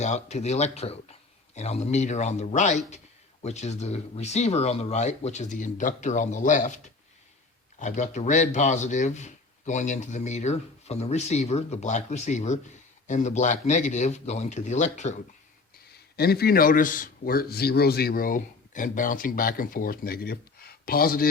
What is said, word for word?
out to the electrode. And on the meter on the right, which is the receiver on the right, which is the inductor on the left, I've got the red positive going into the meter from the receiver, the black receiver, and the black negative going to the electrode. And if you notice, we're at zero, zero, and bouncing back and forth, negative, positive,